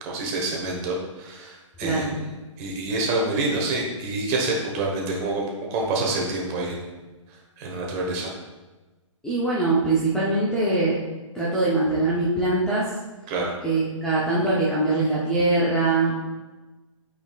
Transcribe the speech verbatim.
como se dice, cemento. Claro. Eh, y, y es algo muy lindo, sí. ¿Y qué haces puntualmente? ¿Cómo, cómo pasas el tiempo ahí en la naturaleza? Y bueno, principalmente trato de mantener mis plantas, Claro. eh, cada tanto hay que cambiarles la tierra,